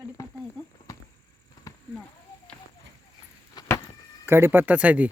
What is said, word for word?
कढीपत्ता आहे का? नाही, कढीपत्ताच आहे ती.